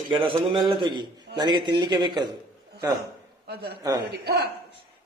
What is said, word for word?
ಬೇಡ ಸಣ್ಣ ಮೇಲೆ ತೆಗಿ, ನನಗೆ ತಿನ್ಲಿಕ್ಕೆ ಬೇಕದು. ಹಾ